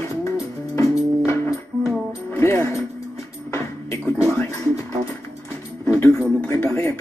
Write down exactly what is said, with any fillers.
Bien. Écoute-moi, Rex. Nous devons nous préparer à